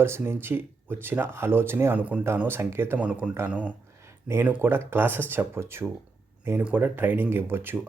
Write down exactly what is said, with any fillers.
Universe నుంచి వచ్చిన ఆలోచనే అనుకుంటాను, సంకేతం అనుకుంటాను. నేను కూడా క్లాసెస్ చెప్పొచ్చు, నేను కూడా ట్రైనింగ్ ఇవ్వచ్చు